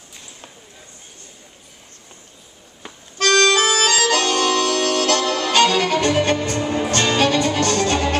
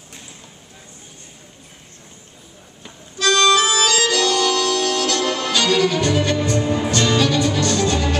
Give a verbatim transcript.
(no speech)